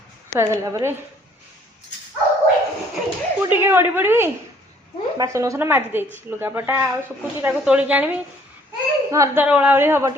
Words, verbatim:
ଖାଇଦେଲା ପରେ ମୁଁ ଟିକେ ଗଡ଼ି ପଡ଼ିବି। ବାସନ ବାସନ ମାଜି ଦେଇଛି, ଲୁଗାପଟା ଆଉ ଶୁଖୁଛି, ତାକୁ ତୋଳିକି ଆଣିବି। ଘର ଦ୍ୱାର ଓଳାଓଳି ହବ।